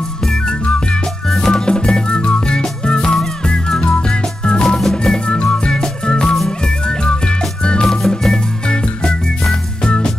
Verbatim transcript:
(no speech)